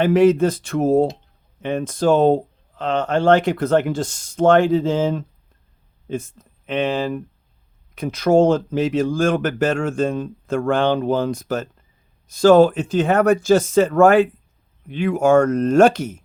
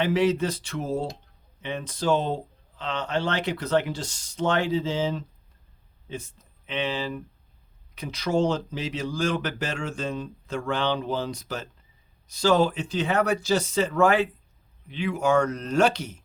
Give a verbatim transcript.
I made this tool, and so uh, I like it because I can just slide it in it's and control it maybe a little bit better than the round ones. But so if you have it just set right, you are lucky.